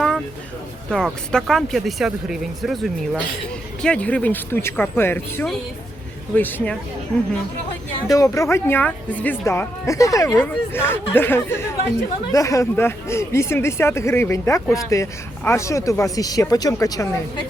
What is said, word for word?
Так, стакан п'ятдесят гривень, зрозуміла. п'ять гривень штучка перцю. Вишня. Угу. Доброго дня. Доброго дня, звізда. Я звізда. Да, да, да. вісімдесят гривень, да, коштує? А що тут у вас іще? По чому качани? Качани